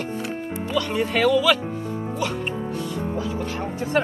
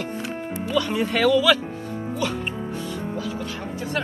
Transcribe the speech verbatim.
哇，你睇我我我哇，我有个太阳这事儿。